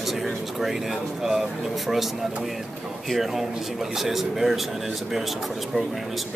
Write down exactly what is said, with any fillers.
Here was great, and uh, you know, for us to not win here at home, like you said, it's embarrassing. It's embarrassing for this program. It's